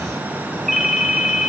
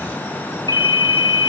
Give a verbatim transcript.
(no speech)